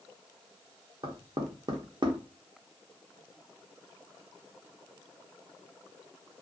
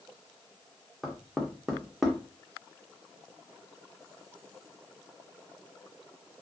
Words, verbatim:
(no speech)